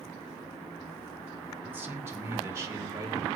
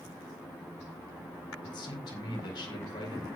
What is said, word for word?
It seemed to me that she invited